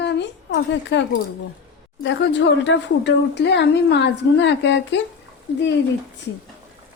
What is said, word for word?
আমি অপেক্ষা করব। দেখো ঝোলটা ফুটে উঠলে আমি মাছগুলো একে একে দিয়ে দিচ্ছি।